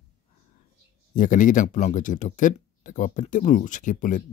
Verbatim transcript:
Ya kan ini kita pulang ke Toket, tak apa penting dulu sikit polit